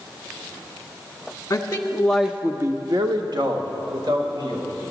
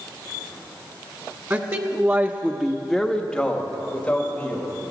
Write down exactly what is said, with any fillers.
I think life would be very dull without meals.